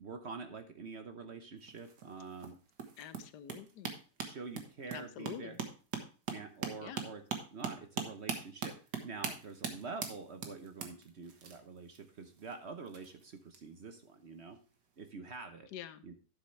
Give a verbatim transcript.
work on it like any other relationship. Um, Absolutely. Show you care, Absolutely. be there. And, or, yeah. or it's not, it's a relationship. Now, there's a level of what you're going to do for that relationship because that other relationship supersedes this one, you know, if you have it. Yeah. You,